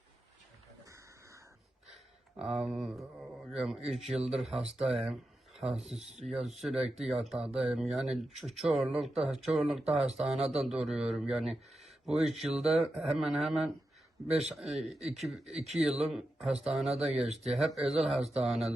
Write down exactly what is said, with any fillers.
üç yıldır hastayım. Ya sürekli yataktayım. Yani ço çoğunlukta, çoğunlukta hastanede duruyorum. Yani bu üç yılda hemen hemen beş, iki, iki yılım hastanede geçti. Hep özel hastanede.